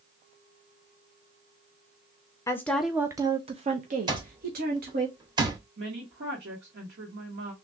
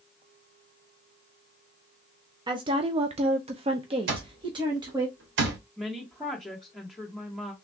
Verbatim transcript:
As Daddy walked out of the front gate, he turned to wave. Many projects entered my mind.